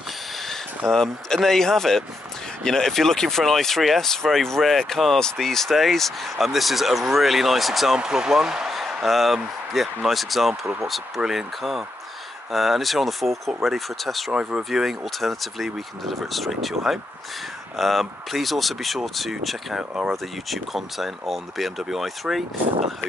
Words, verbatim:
Um, and there you have it. You know, if you're looking for an i three S, very rare cars these days, um, this is a really nice example of one. Um, yeah, nice example of what's a brilliant car. Uh, and it's here on the forecourt, ready for a test drive or reviewing. Alternatively, we can deliver it straight to your home. Um, please also be sure to check out our other YouTube content on the B M W i three, and hope